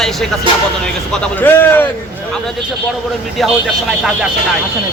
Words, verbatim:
শেখ হাসিনা পতন হয়ে গেছে, কথা বলে আমরা দেখছি বড় বড় মিডিয়া হাউস এক সময় কাজে আসে নাই।